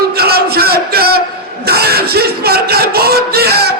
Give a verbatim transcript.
কালাম সাহেবকে ধানের শীষ মার্কায় ভোট দিয়ে